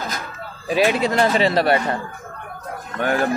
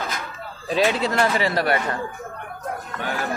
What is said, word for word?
Rate कितना करेंदा बैठा?